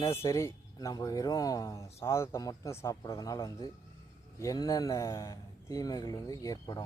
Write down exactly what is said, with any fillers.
என்ன சரி நம்ம வெறும் சாதத்தை மட்டும் சாப்பிட்றதுனால வந்து என்னென்ன தீமைகள் வந்து ஏற்படும்.